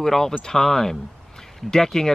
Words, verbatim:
it all the time, decking it